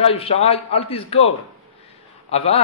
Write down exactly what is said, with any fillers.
ישי, אל תזכור. אבל